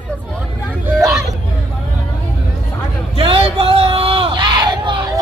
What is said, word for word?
जय बाला।